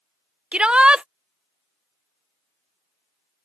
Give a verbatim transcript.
Get off!